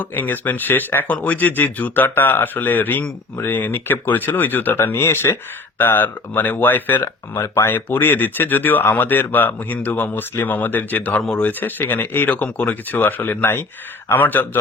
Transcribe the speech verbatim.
Engagement শেষ। এখন ওই যে যে জুতাটা আসলে রিং নিক্ষেপ করেছিল ওই জুতাটা নিয়ে এসে তার মানে ওয়াইফের মানে পায়ে পরিয়ে দিচ্ছে। যদিও আমাদের বা হিন্দু বা মুসলিম আমাদের যে ধর্ম রয়েছে সেখানে এইরকম কোনো কিছু আসলে নাই। আমার